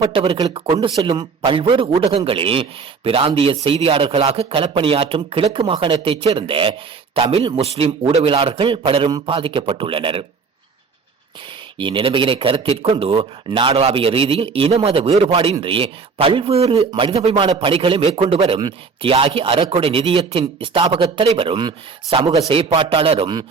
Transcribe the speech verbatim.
பட்டவர்களுக்கு கொண்டு செல்லும் பல்வேறு ஊடகங்களில் பிராந்திய செய்தியாளர்களாக களப்பணியாற்றும் கிழக்கு மாகாணத்தைச் சேர்ந்த தமிழ் முஸ்லிம் ஊடகவியலாளர்கள் பலரும் பாதிக்கப்பட்டுள்ளனர். இந்நிலைமையினை கருத்திற்கொண்டு நாடளாவிய ரீதியில் இனமத வேறுபாடின்றி பல்வேறு மனிதாபிமான பணிகளை மேற்கொண்டு வரும் தியாகி அறக்கொடை நிதியத்தின் ஸ்தாபக தலைவரும் சமூக செயற்பாட்டாளரும்